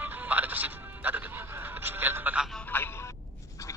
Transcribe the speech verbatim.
بعد تفسير لا ترجع مش مكان تبقى عايز